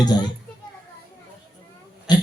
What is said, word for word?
যায়।